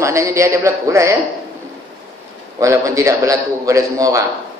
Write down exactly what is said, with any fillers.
Maknanya dia ada berlaku lah ya. Walaupun tidak berlaku kepada semua orang.